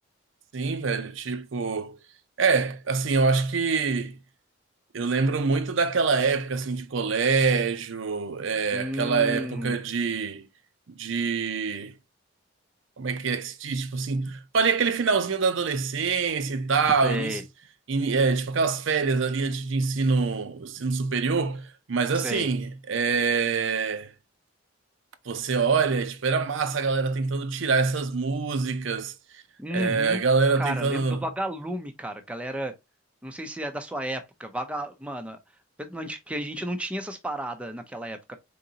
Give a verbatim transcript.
Sim, velho, tipo. É, assim, eu acho que. Eu lembro muito daquela época, assim, de colégio, é, aquela época Hum, de. De. Como é que é que se diz? Tipo assim, ali aquele finalzinho da adolescência e tal, início, sei. ini- é, tipo aquelas férias ali antes de ensino, ensino superior, mas Sei. assim, é, você olha, tipo, era massa a galera tentando tirar essas músicas, é, a Uhum. galera Cara, lembro do tentando. Vagalume, cara. Galera, não sei se é da sua época. Vaga, mano, a gente, que a gente não tinha essas paradas naquela época.